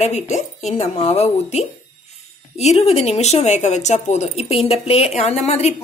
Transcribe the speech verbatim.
தடவிட்டு இந்த மாவை ஊற்றி இருபது நிமிஷம் வேக வச்சா போதும். இப்போ இந்த பிளே அந்த மாதிரி